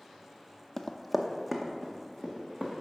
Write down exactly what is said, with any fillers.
(no speech)